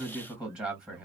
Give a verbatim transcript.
a difficult job for him.